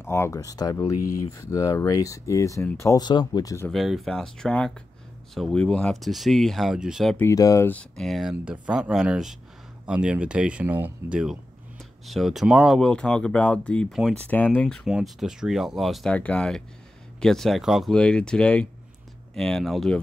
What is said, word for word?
August. I believe the race is in Tulsa, which is a very fast track. So we will have to see how Giuseppe does and the front runners on the Invitational do. So tomorrow we'll talk about the point standings once the Street Outlaw Stat Guy gets that calculated today. And I'll do a